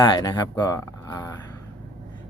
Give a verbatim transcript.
ได้นะครับก็